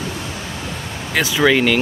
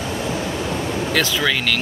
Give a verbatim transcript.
It's raining.